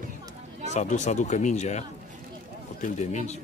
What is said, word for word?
Să aduc, să aducă mingea aia. Copil de mingi.